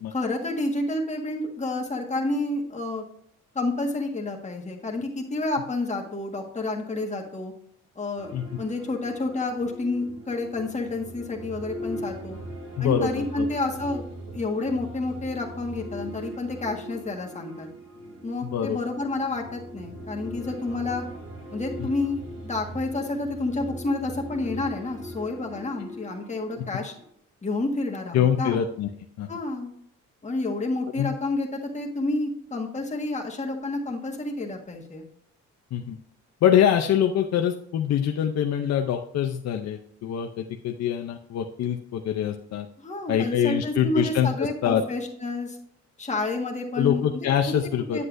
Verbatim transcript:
मग खरं तर डिजिटल पेमेंट अ, सरकारने अ, कंपल्सरी केलं पाहिजे. कारण की किती वेळा आपण जातो, डॉक्टरांकडे जातो, अ, हं, हं. म्हणजे छोट्या-छोट्या गोष्टींकडे कन्सल्टन्सीसाठी वगैरे पण जातो आणि तरी बरोबर, पण ते बरोबर. असं एवढे मोठे-मोठे रक्कम घेतात आणि तरी पण ते कॅशलेस द्यायला सांगतात. मग ते बरोबर. बरोबर मला वाटत नाही. कारण की जर तुम्हाला म्हणजे हं, तुम्ही दाखवायचं असेल तर ते तुमच्या बुक्समध्ये तसं पण येणार आहे ना. सोय बघा ना हं. आमची. आम्ही काही एवढं कॅश घेऊन फिरणार आहोत घेऊन का? फिरत नाही. हां. हां. पण एवढी मोठी पण रक्कम घेता तर ते तुम्ही कंपल्सरी अशा लोकांना कंपल्सरी केलं पाहिजे. हं, हं. बट हे असे लोकं खरंच खूप डिजिटल पेमेंटला डॉक्टर्स झाले किंवा कधी-कधी आहे ना वकील वगैरे असतात. हां, काही-काही कन्सल्टन्सीमध्ये इन्स्टिट्यूशन्स सगळे असतात. प्रोफेशनल्स, शाळेमध्ये ते पण लोकं म्हणजे कॅशच कुठे-कुठे प्रिफर